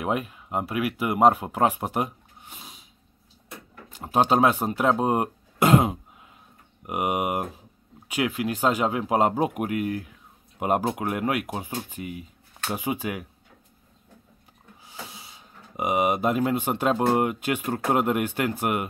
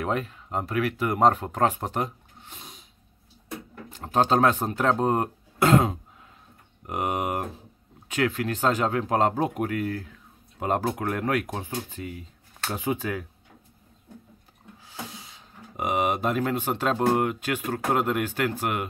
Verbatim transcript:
Uai, am primit marfă proaspătă. Toată lumea se întreabă ce finisaj avem pe la blocuri, pe la blocurile noi, construcții, căsuțe. Dar nimeni nu se întreabă ce structură de rezistență